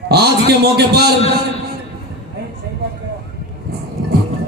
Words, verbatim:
आज के मौके पर